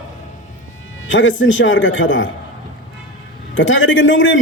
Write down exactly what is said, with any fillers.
haga sin sharga khadar katha gadi ke nongrim